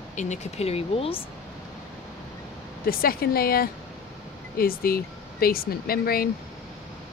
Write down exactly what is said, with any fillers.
in the capillary walls. The second layer is the basement membrane,